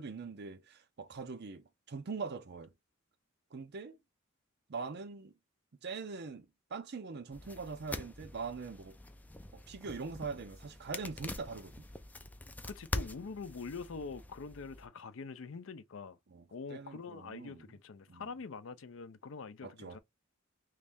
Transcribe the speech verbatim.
있는데 막 가족이 막 전통 과자 좋아해. 근데 나는 쟤는 딴 친구는 전통 과자 사야 되는데 나는 뭐, 뭐 피규어 이런 거 사야 되면 사실 가야 되는 돈이 다 다르거든. 그치, 또 우르르 몰려서 그런 데를 다 가기는 좀 힘드니까. 어, 오, 그때는 그런 아이디어도 좀 괜찮네. 음, 사람이 많아지면 그런 아이디어도 맞죠. 괜찮.